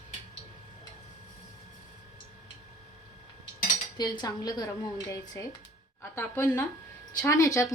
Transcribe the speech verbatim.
तेल चांगलं गरम होऊन द्यायचं आहे. आता आपण ना छान ह्याच्यात